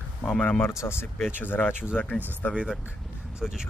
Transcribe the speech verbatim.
Máme na Marce asi pět šest hráčů v základní sestavě, tak se těžko